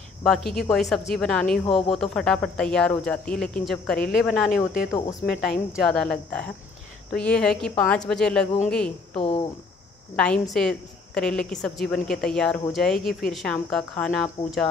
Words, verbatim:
बाकी की कोई सब्ज़ी बनानी हो वो तो फटाफट तैयार हो जाती है, लेकिन जब करेले बनाने होते हैं तो उसमें टाइम ज़्यादा लगता है। तो ये है कि पाँच बजे लगूँगी तो टाइम से करेले की सब्ज़ी बन के तैयार हो जाएगी। फिर शाम का खाना, पूजा